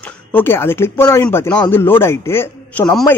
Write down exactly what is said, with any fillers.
Okay, அதை click பண்ண அப்படின்னு பார்த்தீங்கன்னா வந்து லோட் ஆகிட்டு. ஸோ நம்ம